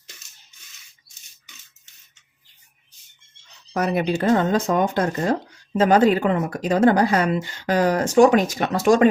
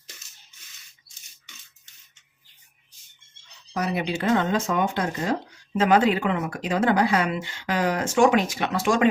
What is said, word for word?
பாருங்கள் எப்படி இருக்குன்னு, நல்லா சாஃப்டாக இருக்குது. இந்த மாதிரி இருக்கணும் நமக்கு. இதை வந்து நம்ம ஸ்டோர் பண்ணி வச்சுக்கலாம். நான் ஸ்டோர் பண்ணி